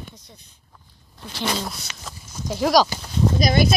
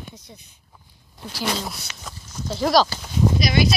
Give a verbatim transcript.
Let's just continue. Okay, here we go. Okay, right there.